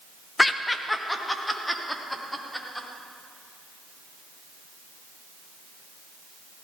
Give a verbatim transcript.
(no speech)